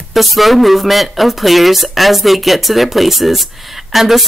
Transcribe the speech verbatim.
the slow movement of players as they get to their places, and the